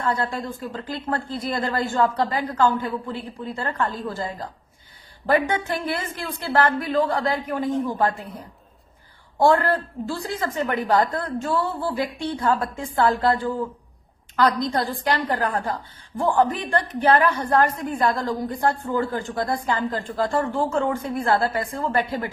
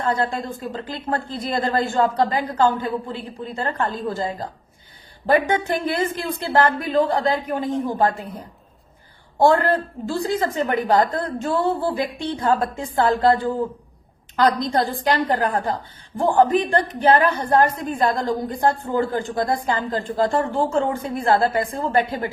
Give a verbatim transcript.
आ जाता है तो उसके ऊपर क्लिक मत कीजिए, अदरवाइज जो आपका बैंक अकाउंट है वो पूरी की पूरी तरह खाली हो जाएगा। बट द थिंग इज कि उसके बाद भी लोग अवेयर क्यों नहीं हो पाते हैं। और दूसरी सबसे बड़ी बात, जो वो व्यक्ति था बत्तीस साल का जो आदमी था जो स्कैम कर रहा था, वो अभी तक ग्यारह हजार से भी ज्यादा लोगों के साथ फ्रॉड कर चुका था, स्कैम कर चुका था और दो करोड़ से भी ज्यादा पैसे वो बैठे बैठे